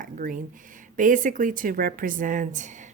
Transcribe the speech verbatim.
green, basically to represent